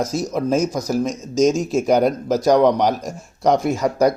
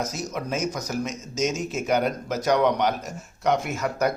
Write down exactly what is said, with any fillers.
और नई फसल में देरी के कारण बचा हुआ माल काफ़ी हद तक